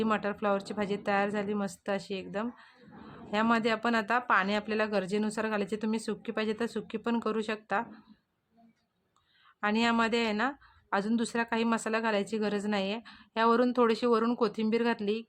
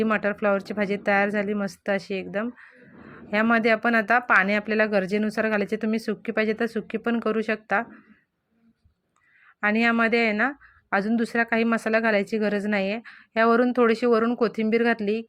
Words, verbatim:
मटर फ्लावरची भाजी तयार झाली मस्त अशी एकदम। ह्यामध्ये आपण आता पाणी आपल्याला गरजेनुसार घालायचे, तुम्ही सुक्की पाहिजे तर सुक्की पण करू शकता। आणि यामध्ये आहे ना अजून दुसरा काही मसाला घालायची गरज नाही आहे। यावरून थोडीशी वरून कोथिंबीर घातली